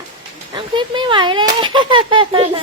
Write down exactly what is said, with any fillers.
น้องคลิปไม่ไหวเลย